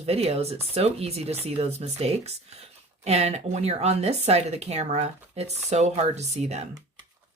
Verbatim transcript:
videos, it's so easy to see those mistakes. And when you're on this side of the camera, it's so hard to see them.